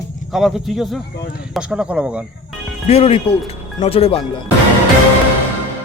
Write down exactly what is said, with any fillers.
খাবার কি ঠিক আছে? দশ কাটা কলা বাগান। ব্যুরো রিপোর্ট, নজরে বাংলা।